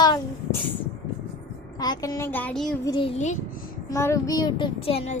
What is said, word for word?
કાકને ગાડી ઊભી રહેલી મારું બી યુટ્યુબ ચેનલ